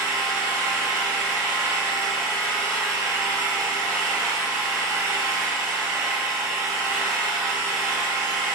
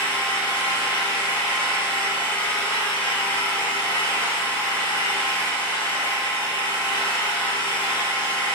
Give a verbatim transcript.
(no speech)